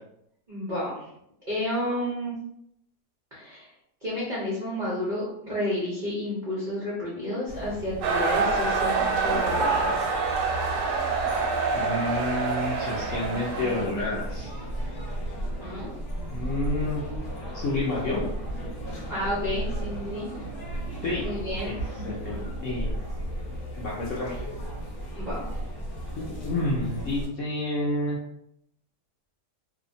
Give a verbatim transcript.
Va. Em, ¿qué mecanismo maduro redirige impulsos reprimidos hacia actividades socialmente valoradas? Mm, socialmente valoradas. Ujú. Mm, sublimación. Ah, ok, sí, sí, sí. Sí, Muy bien. excelente. Va, me toca a mí. Va. Mm, dice.